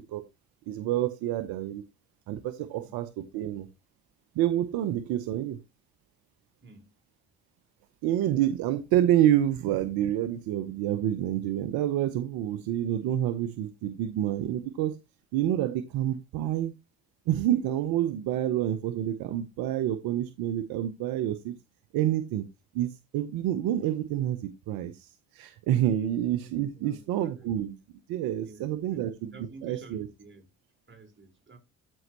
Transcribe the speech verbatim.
because he's wealthier than you and the person offers to pay more, they will turn the case on you. Hmm. Immediately, I'm telling you for the reality of the average Nigerian. That's why some people will say, you know, don't have issues with the big man, you know, because they know that they can buy, they can almost buy law enforcement, they can buy your punishment, they can buy your seats, anything. It's you know, when everything has a price, it's, it's, it's not good. Yes, Yeah, I think that should be reputation priceless. is yeah, priceless.